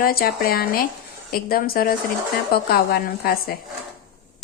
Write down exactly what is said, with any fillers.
જ આપણે આને એકદમ સરસ રીતના પકાવવાનું થશે।